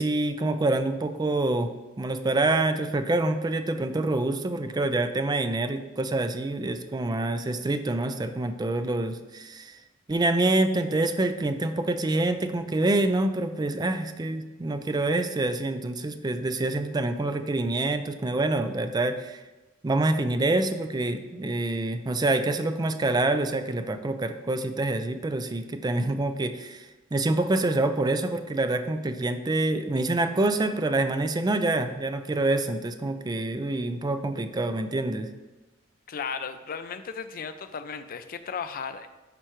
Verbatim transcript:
sí, como cuadrando un poco como los parámetros, pero claro, un proyecto de pronto robusto, porque claro, ya el tema de dinero y cosas así es como más estricto, ¿no? Estar como en todos los lineamientos, entonces pues el cliente es un poco exigente, como que ve, ¿no? Pero pues, ah, es que no quiero esto y así, entonces pues le estoy haciendo también con los requerimientos, como bueno, la verdad, vamos a definir eso, porque, eh, o sea, hay que hacerlo como escalable, o sea, que le pueda colocar cositas y así, pero sí que también como que estoy un poco estresado por eso, porque la verdad como que el cliente me dice una cosa, pero a la semana dice, no, ya, ya no quiero eso, entonces como que, uy, un poco complicado, ¿me entiendes? Claro, realmente te entiendo totalmente. Es que trabajar